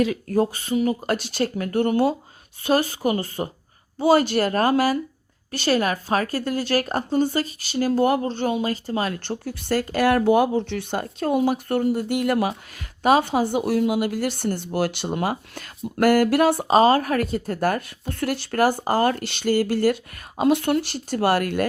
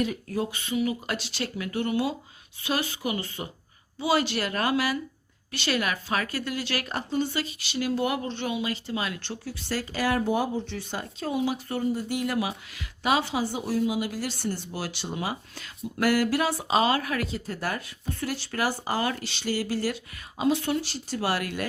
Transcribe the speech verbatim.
bir yoksunluk, acı çekme durumu söz konusu. Bu acıya rağmen bir şeyler fark edilecek. Aklınızdaki kişinin Boğa burcu olma ihtimali çok yüksek. Eğer Boğa burcuysa, ki olmak zorunda değil ama daha fazla uyumlanabilirsiniz bu açılıma. Biraz ağır hareket eder. Bu süreç biraz ağır işleyebilir ama sonuç itibariyle